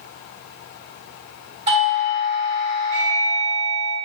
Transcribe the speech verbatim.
(no speech)